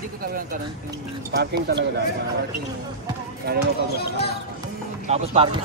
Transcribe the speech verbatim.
Hindi ko talagang karantin. Parking talaga lang. Parking. Kaya ka gusto. Tapos parking.